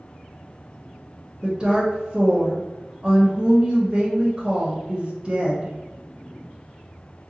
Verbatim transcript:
The dark Thor, on whom you vainly call, is dead.